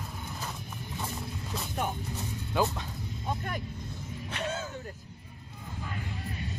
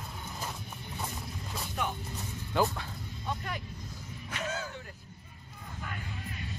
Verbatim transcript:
Should we stop? Nope. Okay. Let's do this.